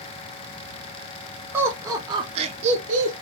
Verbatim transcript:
(no speech)